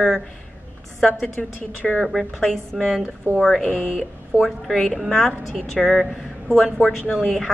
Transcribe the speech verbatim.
substitute teacher replacement for a fourth grade math teacher who unfortunately